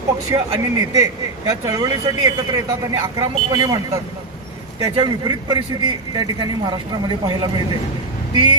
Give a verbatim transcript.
पक्ष आणि नेते या चळवळीसाठी एकत्र येतात आणि आक्रमकपणे म्हणतात, त्याच्या विपरीत परिस्थिती त्या ठिकाणी महाराष्ट्रामध्ये पाहायला मिळते. ती